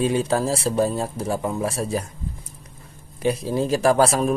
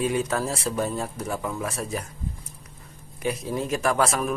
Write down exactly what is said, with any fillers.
lilitannya sebanyak delapan belas saja. Oke, ini kita pasang dulu.